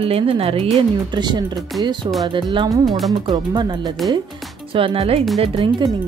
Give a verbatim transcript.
அதுலேருந்து நிறைய நியூட்ரிஷன் இருக்குது. ஸோ அதெல்லாமும் உடம்புக்கு ரொம்ப நல்லது. ஸோ அதனால் இந்த ட்ரிங்க்கு நீங்கள்